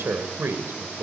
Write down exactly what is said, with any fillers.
Sure, agree.